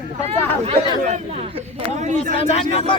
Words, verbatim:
চার নম্বর